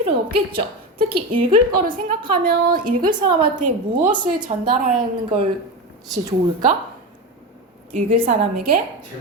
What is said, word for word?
필요는 없겠죠. 특히 읽을 거를 생각하면 읽을 사람한테 무엇을 전달하는 것이 좋을까? 읽을 사람에게